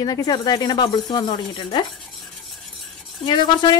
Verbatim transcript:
ഇതൊക്കെ ചെറുതായിട്ട് ഇങ്ങനെ ബബിൾസ് വന്നു തുടങ്ങിയിട്ടുണ്ട്. ഇനി ഇത് കുറച്ചുകൂടി